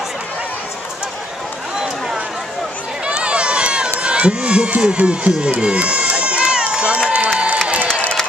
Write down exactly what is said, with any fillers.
Please look here for the cheerleaders.